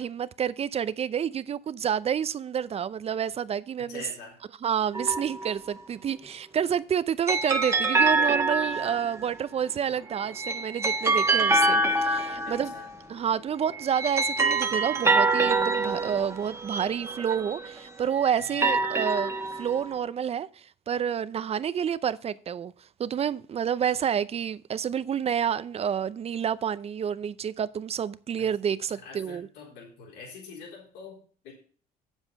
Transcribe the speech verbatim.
हिम्मत करके चढ़ के गई क्योंकि वो कुछ ज्यादा ही सुंदर था, मतलब ऐसा था कि मैं अच्छा मिस, ऐसा। हाँ मिस नहीं कर सकती थी। कर सकती होती तो मैं कर देती, क्योंकि वो नॉर्मल वाटरफॉल से अलग था आज तक मैंने जितने देखे हैं उससे। मतलब अच्छा। हाँ, तुम्हें बहुत ज्यादा ऐसे तो नहीं दिखेगा, वो बहुत ही एकदम भा, अ, बहुत भारी फ्लो हो, पर वो ऐसे फ्लो नॉर्मल है, पर नहाने के लिए परफेक्ट है वो। तो तुम्हें मतलब वैसा है कि ऐसे बिल्कुल नया अ, नीला पानी और नीचे का तुम सब क्लियर देख सकते अरे हो। फिर तो बिल्कुल ऐसी चीजें तब तो